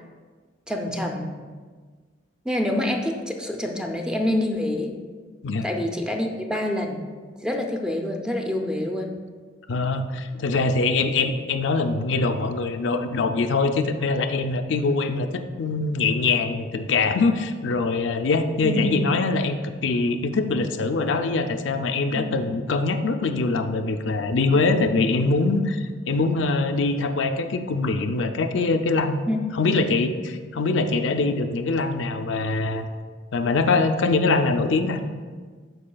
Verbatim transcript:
Trầm trầm. Nên là nếu mà em thích sự trầm trầm đấy thì em nên đi Huế. Yeah. Tại vì chị đã đi Huế ba lần, chị rất là thích Huế luôn, rất là yêu Huế luôn. Ờ, thực ra thì em em em nói là nghe đồn mọi người đồn, đồn vậy thôi, chứ thực ra là em là cái gu em là thích nhẹ nhàng, tình cảm rồi yeah, như ừ. Nãy gì nói là em cực kỳ yêu thích về lịch sử, và đó lý do tại sao mà em đã từng cân nhắc rất là nhiều lần về việc là đi Huế, tại vì em muốn em muốn uh, đi tham quan các cái cung điện và các cái cái lăng. Ừ. Không biết là chị không biết là chị đã đi được những cái lăng nào, và và mà nó có có những cái lăng nào nổi tiếng ta?